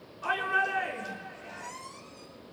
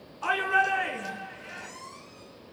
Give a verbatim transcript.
Are you ready?